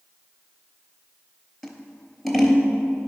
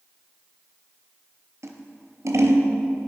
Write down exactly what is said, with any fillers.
(no speech)